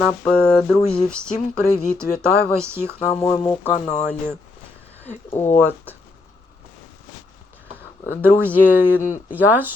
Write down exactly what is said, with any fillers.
Друзі, всім привіт! Вітаю вас всіх на моєму каналі. От. Друзі, я ж